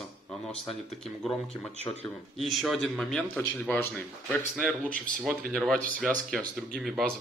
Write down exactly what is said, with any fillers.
оно станет таким громким, отчетливым. И еще один момент очень важный. Бэк-снейр лучше всего тренировать в связке с другими базовыми